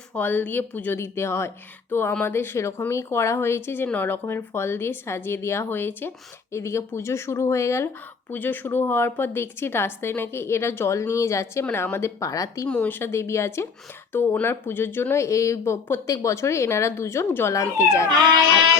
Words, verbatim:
ফল দিয়ে পুজো দিতে হয়। তো আমাদের সেরকমই করা হয়েছে যে ন রকমের ফল দিয়ে সাজিয়ে দেওয়া হয়েছে। এদিকে পুজো শুরু হয়ে গেল। পুজো শুরু হওয়ার পর দেখছি রাস্তায় নাকি এরা জল নিয়ে যাচ্ছে, মানে আমাদের পাড়াতেই মনসা দেবী আছে, তো ওনার পুজোর জন্য এই প্রত্যেক বছরে এনারা দুজন জল আনতে যায়।